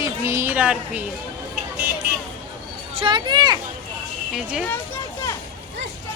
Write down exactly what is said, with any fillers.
ভিড় আর ভিড়। এই যে